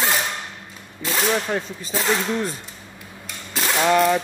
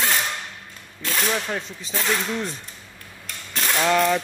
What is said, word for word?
Il va falloir faire les focus avec douze. Ah,